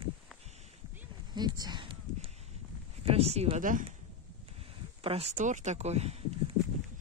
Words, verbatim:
Видите? Красиво, да? Простор такой.